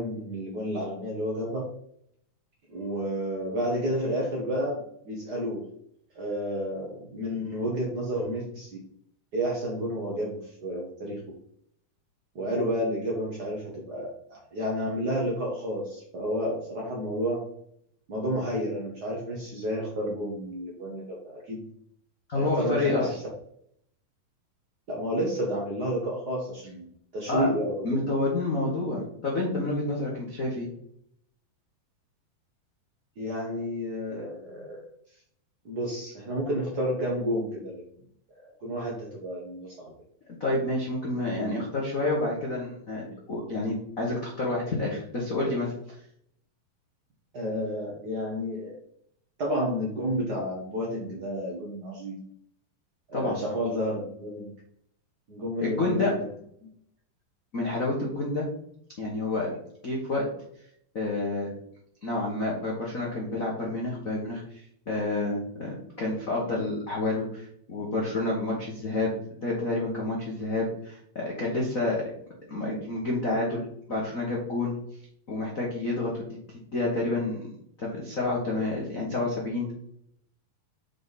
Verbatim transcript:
من الاجوان العالميه اللي هو جابها. وبعد كده في الاخر بقى بيسالوا آه، من وجهه نظر ميسي ايه احسن جون هو جابه في في تاريخه. وقالوا بقى الاجابه مش عارف هتبقى، يعني عامل لها لقاء خاص. فهو بصراحه الموضوع موضوع محير، انا مش عارف ميسي ازاي يختار جون من الاجوان اللي جابها. اكيد طب هو هيختار اختار ايه مثلا اصلا؟ احسن. لا ما هو لسه ده عامل لها لقاء خاص عشان تشويق اه، بقى وكده. مطورين الموضوع. طب انت من وجهة نظرك انت شايف ايه؟ يعني آه، بص احنا ممكن نختار كام جون كده، لأن جون واحد ده تبقى الموضوع صعب. طيب ماشي، ممكن ما يعني اختار شوية وبعد كده ن- يعني عايزك تختار واحد في الآخر، بس قول لي مثلا. آه يعني طبعا الجون بتاع بواتنج ده جون عظيم. آه طبعا. شحوال ظهر من بواتنج، جون من الجون الاجوان ده اللي من حلاوة الجون ده، يعني هو جه في وقت آه نوعا ما برشلونة كان بيلعب بايرن ميونخ. بايرن ميونخ آه آه كان في أفضل أحواله، وبرشلونة ماتش الذهاب ده, ده تقريبا كان ماتش الذهاب. آه كان لسه جيم تعادل، برشلونة جاب جون ومحتاج يضغط، ودي دي- دقيقة تقريبا تم- سبعة وتمانين يعني سبعة وسبعين.